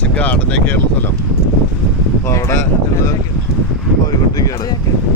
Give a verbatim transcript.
ഗാർഡനൊക്കെയുള്ള സ്ഥലം. അപ്പോൾ അവിടെ ഞങ്ങൾ പോയിക്കൊണ്ടിരിക്കുകയാണ്.